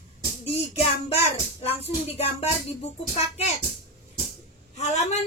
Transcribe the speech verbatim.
digambar, langsung digambar di buku paket. Halaman